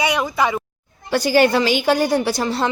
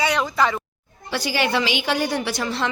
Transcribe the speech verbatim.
ઉતારું પછી ગાઈસ અમે ઈ કરી લીધું ને પછી અમે